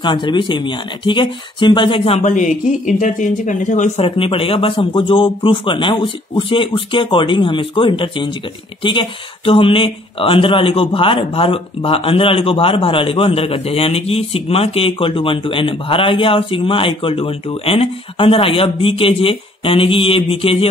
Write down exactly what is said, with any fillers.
का आंसर भी सेम ही आना है। ठीक है, सिंपल सा एग्जांपल ये है कि इंटरचेंज करने से कोई फर्क नहीं पड़ेगा, बस हमको जो प्रूफ करना है उस, उसे उसके अकॉर्डिंग हम इसको इंटरचेंज करेंगे। ठीक है, तो हमने अंदर वाले को बाहर बाहर अंदर वाले को बाहर बाहर वाले को अंदर कर दिया, यानी कि सिग्मा के equal to one two N बाहर आ गया और sigma I equal to one two N अंदर आ गया। बी के जे यानी कि ये बी के जे